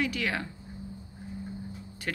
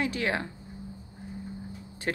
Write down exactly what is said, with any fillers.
idea.